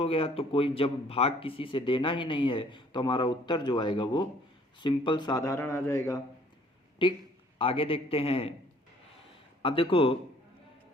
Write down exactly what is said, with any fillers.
हो गया। तो कोई जब भाग किसी से देना ही नहीं है तो हमारा उत्तर जो आएगा वो सिंपल साधारण आ जाएगा। ठीक, आगे देखते हैं। अब देखो